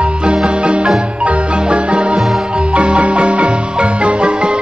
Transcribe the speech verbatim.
(no speech)